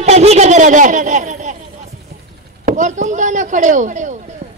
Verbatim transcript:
तभी का गरज है और तुम दोनों खड़े हो।